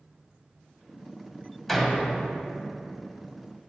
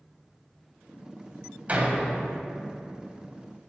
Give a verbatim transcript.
(no speech)